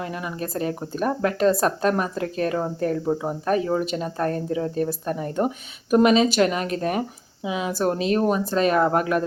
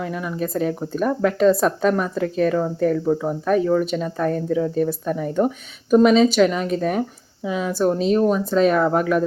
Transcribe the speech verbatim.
ಏನೋ ನನಗೆ ಸರಿಯಾಗಿ ಗೊತ್ತಿಲ್ಲ. ಬಟ್ ಸಪ್ತ ಮಾತೃಕೆಯರು ಅಂತ ಹೇಳ್ಬಿಟ್ಟು ಅಂತ ಏಳು ಜನ ತಾಯಂದಿರೋ ದೇವಸ್ಥಾನ ಇದು. ತುಂಬಾ ಚೆನ್ನಾಗಿದೆ. ಸೊ ನೀವು ಒಂದ್ಸಲ ಯಾವಾಗಲಾದ್ರೂ